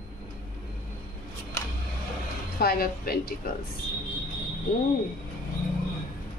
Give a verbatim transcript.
Five of Pentacles. Ooh.